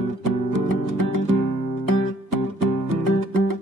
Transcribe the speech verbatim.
(no speech)